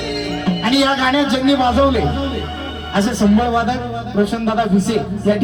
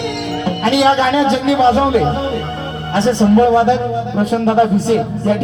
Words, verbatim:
आणि या गाण्यात ज्यांनी वाजवले असे संबळ वादक प्रशांत दादा भिसे